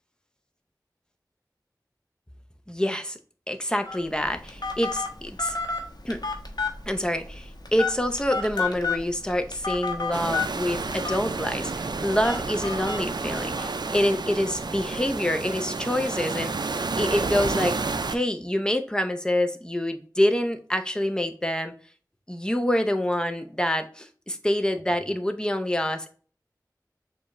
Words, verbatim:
Yes, exactly that. It's it's I'm sorry. It's also the moment where you start seeing love with adult eyes. Love isn't only a feeling. It is, it is behavior, it is choices, and it, it goes like, hey, you made promises, you didn't actually make them. You were the one that stated that it would be only us,